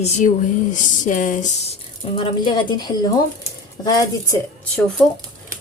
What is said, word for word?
يجيو هشاش. المهم راه ملي غادي نحلهم غادي تشوفوا